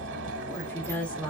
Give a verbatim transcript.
or if he does lie.